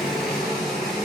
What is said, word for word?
(no speech)